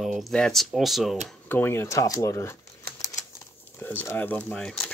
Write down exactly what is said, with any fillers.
So that's also going in a top loader because I love my